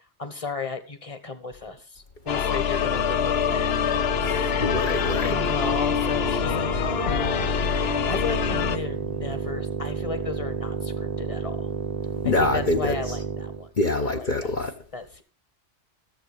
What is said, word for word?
I'm sorry, I, you can't come with us. We're afraid you're gonna live. Never. I feel like those are not scripted at all. I no, think that's I think why that's, I like that one. Yeah, I like that a lot. That's